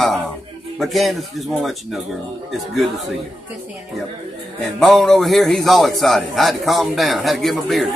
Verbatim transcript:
Uh, but Candace, just want to let you know, girl, it's good to see you. Good seeing you. Yep. And Bone over here, he's all excited. I had to calm him down. I had to give him a beer.